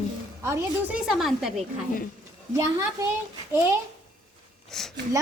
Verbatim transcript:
और ये दूसरी समांतर रेखा है। यहाँ पे ए